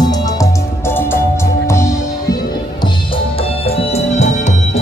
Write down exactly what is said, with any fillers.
(no speech)